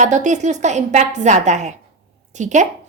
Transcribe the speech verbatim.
ज़्यादा होती है, इसलिए उसका इम्पैक्ट ज़्यादा है। ठीक है।